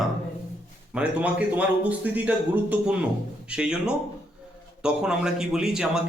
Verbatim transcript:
মানে তোমাকে তোমার উপস্থিতিটা গুরুত্বপূর্ণ, সেই জন্য তখন আমরা কি বলি যে আমাকে